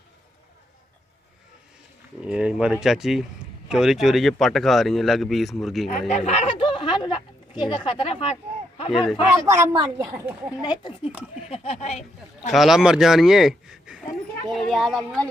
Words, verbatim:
ये हमारे चाची चोरी चोरी ये पट खा रही है, लग पीस मुर्गी का। ये खाला मर जानी है।